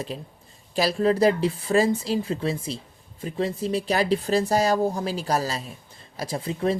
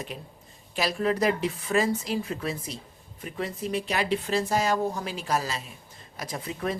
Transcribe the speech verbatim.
Second, calculate the difference in frequency, frequency में क्या difference आया वो हमें निकालना है। अच्छा, फ्रीक्वेंसी